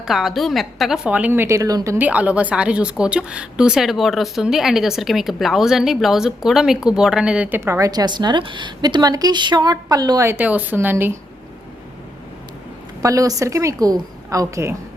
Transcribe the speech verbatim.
కాదు, మెత్తగా falling material ఉంటుంది. ఆల్ ఓవర్ సారీ చూసుకోవచ్చు, టూ సైడ్ బార్డర్ వస్తుంది. అండ్ ఇది వచ్చరికి మీకు బ్లౌజ్ అండి. బ్లౌజ్ కూడా మీకు బార్డర్ అనేది అయితే ప్రొవైడ్ చేస్తున్నారు. విత్ మనకి షార్ట్ పళ్ళు అయితే వస్తుందండి. పళ్ళు వచ్చరికి మీకు ఓకే